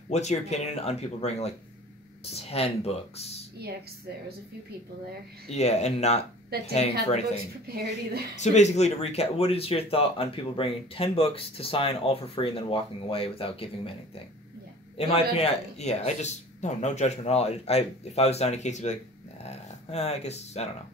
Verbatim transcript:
What's your opinion on people bringing, like, ten books? Yeah, because there was a few people there. Yeah, and not that paying for anything. That didn't have the books prepared either. So basically, to recap, what is your thought on people bringing ten books to sign all for free and then walking away without giving them anything? Yeah. In no my opinion, I, yeah, I just, no, no judgment at all. I, I, if I was down in Casey, I'd be like, nah, I guess, I don't know.